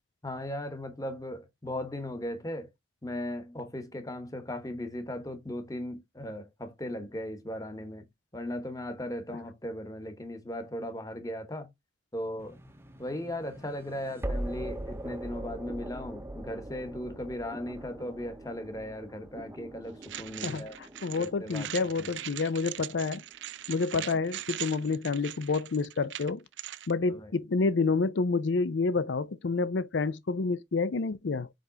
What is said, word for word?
हाँ यार, मतलब बहुत दिन हो गए थे। मैं ऑफिस के काम से काफ़ी बिजी था, तो दो तीन अ, हफ्ते लग गए इस बार आने में। वरना तो मैं आता रहता हूँ हफ्ते भर में, लेकिन इस बार थोड़ा बाहर गया था। तो वही यार, अच्छा लग रहा है यार, फैमिली इतने दिनों बाद में मिला हूँ, घर से दूर कभी रहा नहीं था, तो अभी अच्छा लग रहा है यार, घर पे आके एक अलग सुकून मिल रहा है वो तो सबसे ठीक बात है, वो करने तो में। ठीक है, मुझे पता है। मुझे पता है कि तुम अपनी फैमिली को बहुत मिस करते हो। बट हाँ इत, भाई। इतने दिनों में तुम मुझे ये बताओ कि तुमने अपने फ्रेंड्स को भी मिस किया है कि नहीं किया।